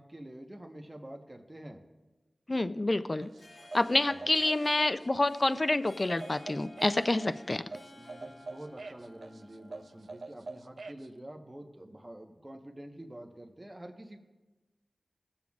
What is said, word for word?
के लिए जो हमेशा बात करते हैं। हुँ, बिल्कुल। अपने हक के लिए मैं बहुत कॉन्फिडेंट होके लड़ पाती हूँ, ऐसा कह सकते हैं। मुझे बहुत अच्छा लग रहा है मुझे ये बात सुन के कि अपने हक के लिए जो है आप बहुत भा कॉन्फिडेंटली बात करते हैं। हर किसी